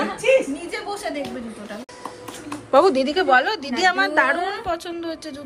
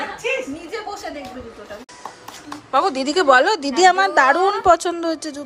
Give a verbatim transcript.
নিজে বসে দেখবে জুতোটা। বাবু দিদিকে বলো, দিদি আমার দারুণ পছন্দ হচ্ছে।